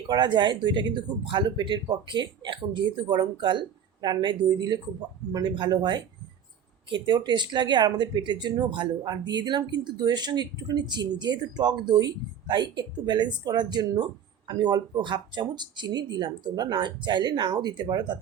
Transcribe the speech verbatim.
করা যায়। দইটা কিন্তু খুব ভালো পেটের পক্ষে। এখন যেহেতু গরমকাল, রান্নায় দই দিলে খুব মানে ভালো হয়, খেতেও টেস্ট লাগে আর আমাদের পেটের জন্যও ভালো। আর দিয়ে দিলাম কিন্তু দইয়ের সঙ্গে একটুখানি চিনি, যেহেতু টক দই তাই একটু ব্যালেন্স করার জন্য আমি অল্প হাফ চামচ চিনি দিলাম। তোমরা না চাইলে নাও দিতে পারো, তাতে